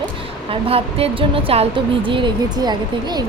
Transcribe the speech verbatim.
আর ভাতের জন্য চাল তো ভিজিয়ে রেখেছি আগে থেকে।